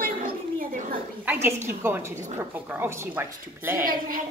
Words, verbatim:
I just keep going to this purple girl. Oh, she wants to play.